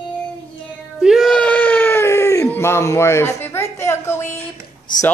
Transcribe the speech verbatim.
Yay! Mom wave. Happy birthday, Uncle Weeb.